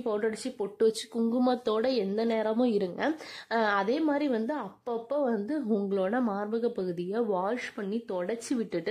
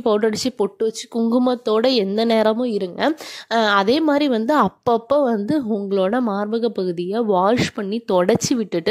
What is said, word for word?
Powder அடித்து பொட்டு வச்சு குங்குமத்தோடு எந்த நேரமும் இருங்க. அதே மாதிரி வந்து அப்பப்போ வந்து உங்களோட மார்பக பகுதியை வாஷ் பண்ணி தொடச்சி விட்டுட்டு